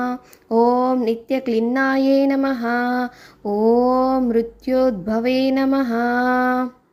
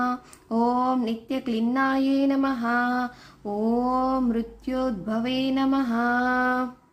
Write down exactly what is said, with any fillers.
ಓಂ ನಿತ್ಯಕ್ಲಿನ್ನಾಯೇ ನಮಃ. ಓಂ ಮೃತ್ಯೋದ್ಭವೇ ನಮಃ.